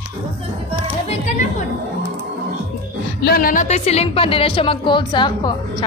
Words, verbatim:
Lo, na natay siling pan, di na siya mag-cold sa ako.